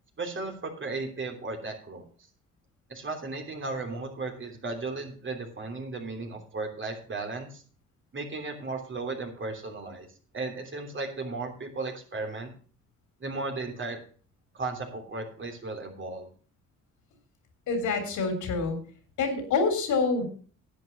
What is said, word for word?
especially for creative or tech roles. It's fascinating how remote work is gradually redefining the meaning of work-life balance, making it more fluid and personalized. And it seems like the more people experiment, the more the entire concept of workplace will evolve. That's so true. And also,